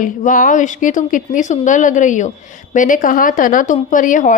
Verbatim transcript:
वाह इश्की, तुम कितनी सुंदर लग रही हो। मैंने कहा था ना तुम पर ये हॉट